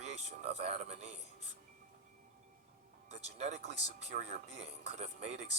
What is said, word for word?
creation of Adam and Eve. The genetically superior being could have made